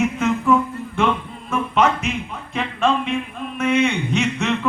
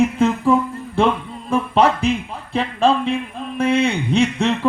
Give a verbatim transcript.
ഇത് കൊണ്ടൊന്ന് പഠിക്കണം ഇന്ന് ഇത്